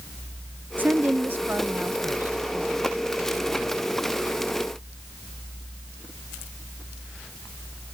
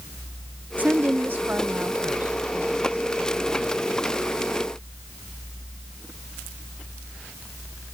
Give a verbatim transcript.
Send in this far now.